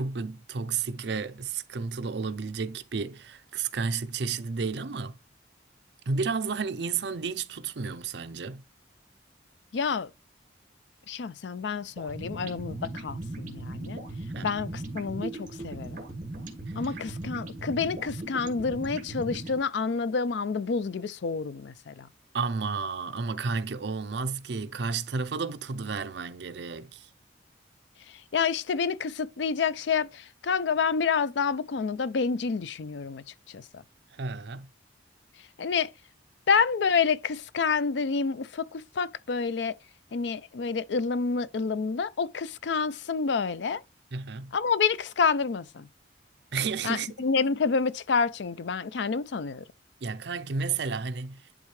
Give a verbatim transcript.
çok böyle toksik ve sıkıntılı olabilecek bir kıskançlık çeşidi değil ama biraz da hani insan dinç tutmuyor mu sence? Ya şahsen ben söyleyeyim aramızda kalsın yani. Yani Ben kıskanılmayı çok severim. Ama kıskan, kı- beni kıskandırmaya çalıştığını anladığım anda buz gibi soğurum mesela. ama ama kanki olmaz ki. Karşı tarafa da bu tadı vermen gerek. Ya işte beni kısıtlayacak şey yap. Kanka ben biraz daha bu konuda bencil düşünüyorum açıkçası. He. Hani ben böyle kıskandırayım ufak ufak böyle hani böyle ılımlı ılımlı o kıskansın böyle. Hı hı. Ama o beni kıskandırmasın. Ben sinirlerim tepeme çıkar çünkü ben kendimi tanıyorum. Ya kanki mesela hani